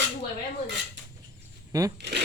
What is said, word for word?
รวยไว้หมื่น